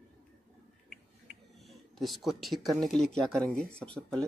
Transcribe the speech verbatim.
तो इसको ठीक करने के लिए क्या करेंगे, सबसे पहले